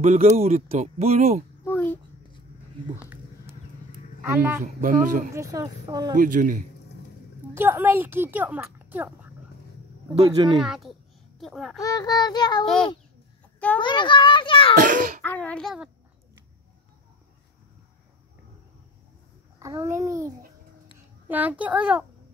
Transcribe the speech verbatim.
Belgawu dito. Boy no. Boy. Ala. Bamzo. Boy Johnny. Tiok Melki tiok mak. Tiok mak. Boy Johnny. Tiok mak. Eh. Tiok mak. Ano dapat? Ano nemi? Nanti orang